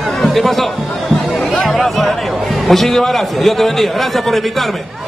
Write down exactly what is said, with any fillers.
¿Qué pasó? Un abrazo, amigo. Muchísimas gracias. Dios te bendiga. Gracias por invitarme.